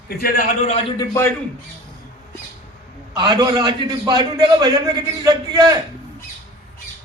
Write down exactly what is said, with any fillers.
किसी ने आडो राजू डिब्बा ही आडो राजू डिब्बा ने भजन में कितनी शक्ति है।